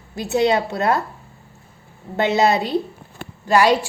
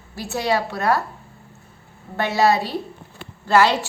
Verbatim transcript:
Vijayapura, Ballari, Raichur